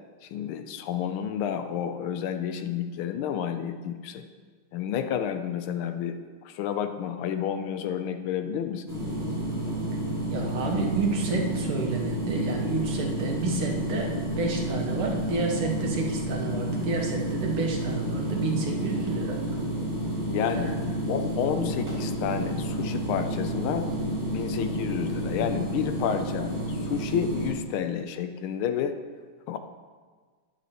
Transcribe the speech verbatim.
Şimdi somonun da o özel yeşilliklerin de maliyeti yüksek. Yani ne kadardı mesela bir kusura bakma ayıp olmuyorsa örnek verebilir misin? Ya abi üç set söylenildi. Yani üç sette, bir sette beş tane var. Diğer sette sekiz tane vardı. Diğer sette de beş tane vardı. bin sekiz yüz lira. Yani o on sekiz tane sushi parçasına bin sekiz yüz lira. Yani bir parça sushi yüz T L şeklinde bir